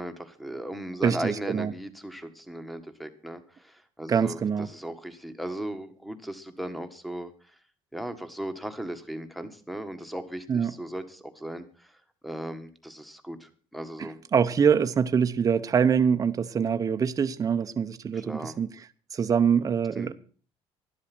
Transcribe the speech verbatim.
Einfach, äh, um seine Richtig, eigene genau. Energie zu schützen im Endeffekt, ne? Ganz Also, das genau. ist auch richtig also, gut, dass du dann auch so ja, einfach so Tacheles reden kannst, ne? Und das ist auch wichtig, Ja. so sollte es auch sein. Ähm, das ist gut. Also, so Auch hier ist natürlich wieder Timing und das Szenario wichtig, ne, dass man sich die Leute 'n klar. bisschen zusammen, äh, Bisschen